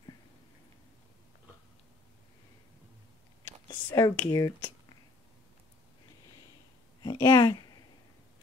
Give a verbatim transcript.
So cute. Yeah.